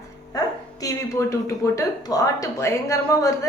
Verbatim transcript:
TV போட்டு விட்டு போட்டு பாட்டு பயங்கரமாக வருது.